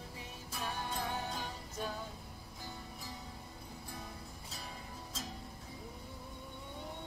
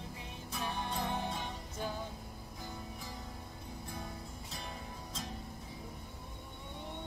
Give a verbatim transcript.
ไม่นานจำ